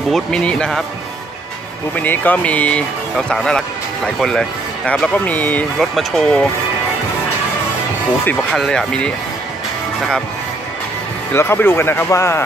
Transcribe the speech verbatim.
บูธมินินะครับบูธมินิก็มีสาวๆน่ารักหลายคนเลยนะครับแล้วก็มีรถมาโชว์โอ้สิบกว่าคันเลยอ่ะมินินะครับเดี๋ยวเราเข้าไปดูกันนะครับว่า